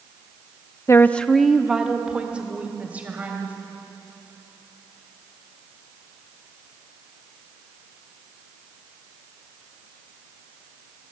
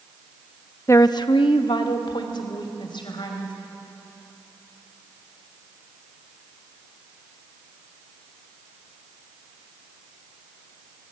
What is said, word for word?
There are three vital points of weakness, Your Highness.